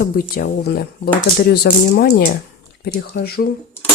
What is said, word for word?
События, Овны. Благодарю за внимание. Перехожу